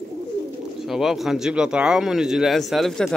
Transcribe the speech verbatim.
شباب خلينا نجيب له طعام ونجي لعند سالفته.